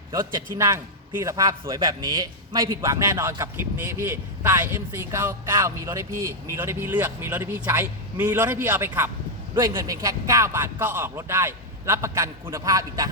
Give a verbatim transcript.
รถเจ็ดที่นั่งพี่สภาพสวยแบบนี้ไม่ผิดหวังแน่นอนกับคลิปนี้พี่ใต้ เอ็ม ซี เก้าสิบเก้ามีรถให้พี่มีรถให้พี่เลือกมีรถให้พี่ใช้มีรถให้พี่เอาไปขับด้วยเงินเพียงแค่เก้าบาทก็ออกรถได้รับประกันคุณภาพอีกต่าง